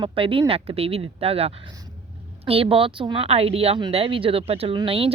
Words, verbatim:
ਆਪਾਂ ਇਹਦੀ ਨੈਕ 'ਤੇ ਵੀ ਦਿੱਤਾ ਗਾ। ਇਹ ਬਹੁਤ ਸੋਹਣਾ ਆਈਡੀਆ ਹੁੰਦਾ ਵੀ ਜਦੋਂ ਆਪਾਂ ਚਲੋ ਨਹੀਂ